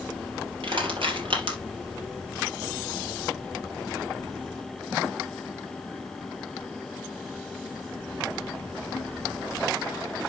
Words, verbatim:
(no speech)